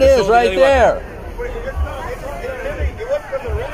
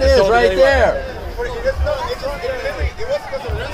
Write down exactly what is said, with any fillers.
It is right there.